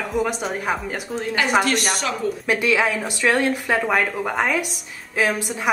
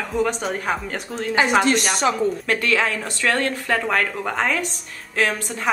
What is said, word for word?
Jeg håber stadig, de har dem. Jeg skal ud i en altså, de er så gode. Men det er en Australian Flat White over Ice. Øhm, så den har